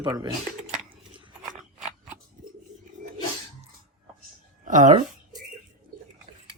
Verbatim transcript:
পারবে। আর